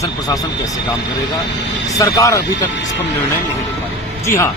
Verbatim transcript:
प्रशासन कैसे काम करेगा, सरकार अभी तक इस पर निर्णय नहीं ले पाई। जी हाँ,